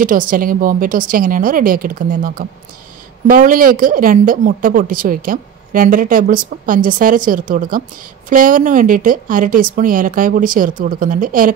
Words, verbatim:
Toast അല്ലെങ്കിൽ Bombay toast എങ്ങനെയാണ് റെഡിയാക്കി എടുക്കുന്നതെന്ന് നോക്കാം. ബൗളിലേക്ക് രണ്ട് മുട്ട പൊട്ടിച്ചൊഴിക്കാം. രണ്ടര ടേബിൾ സ്പൂൺ പഞ്ചസാര ചേർത്ത് കൊടുക്കാം. ഫ്ലേവറിന് വേണ്ടിയിട്ട് അര ടീസ്പൂൺ ഏലക്കായ പൊടി ചേർത്ത് കൊടുക്കുന്നുണ്ട്.